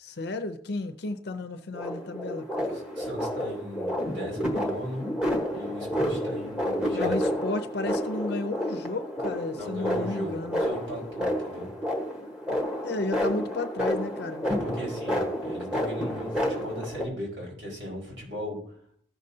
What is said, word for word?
Sério? Quem, quem que tá no, no final da tabela? O Santos tá em décimo nono e o Sport tá em... Já o Sport parece que não ganhou um jogo, cara, não, se eu não me engano. Só empatou, entendeu? É, já tá muito pra trás, né, cara? Porque assim, ele tá vindo um futebol da Série B, cara, que assim, é um futebol